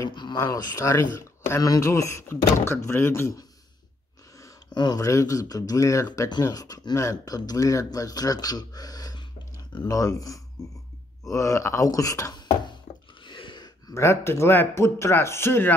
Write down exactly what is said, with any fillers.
malo stariji, lemon juice, dok kad vredi, on vredi do dve hiljade petnaeste. ne, do dve hiljade dvadeset treće. do e, augusta. Brate, gledaj, putra, sira,